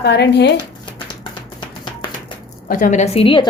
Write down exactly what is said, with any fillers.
कारण है, अच्छा मेरा सीरी, अच्छा